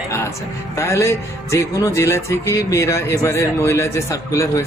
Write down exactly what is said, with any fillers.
আচ্ছা, তাহলে যে কোনো জেলা থেকে মেয়েরা এবারের মহিলা যে সার্কুলার হয়েছে